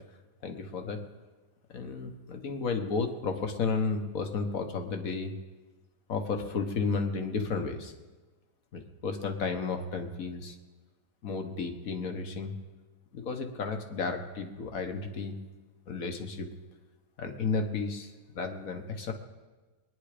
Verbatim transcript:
Thank you for that. And I think while both professional and personal parts of the day offer fulfillment in different ways, like personal time often feels more deeply nourishing because it connects directly to identity, relationship, and inner peace rather than external.